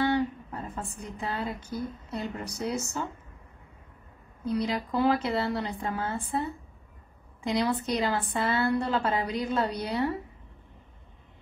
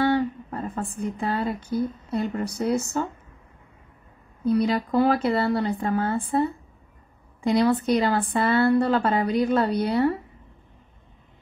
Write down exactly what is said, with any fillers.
para facilitar aquí el proceso. Y mira cómo va quedando nuestra masa. Tenemos que ir amasándola para abrirla bien.